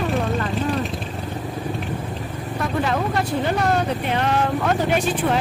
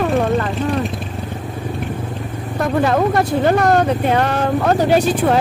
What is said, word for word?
lộn lại ha còn cũng đã uống có chữ đó lo được theo ở tụi đây sẽ chuột